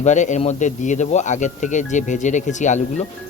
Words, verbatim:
এবারে এর মধ্যে দিয়ে দেবো আগের থেকে যে ভেজে রেখেছি আলুগুলো।